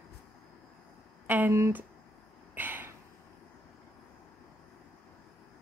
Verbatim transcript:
And